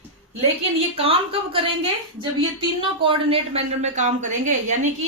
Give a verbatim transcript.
लेकिन ये काम कब करेंगे? जब ये तीनों कोऑर्डिनेट मैनर में काम करेंगे, यानी कि